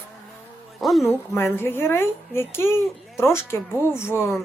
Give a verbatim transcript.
онук Менглігерей, який трошки був